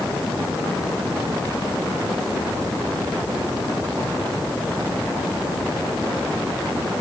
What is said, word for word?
(no speech)